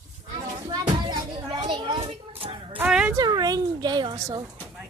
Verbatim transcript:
Alright, it's a rainy day also.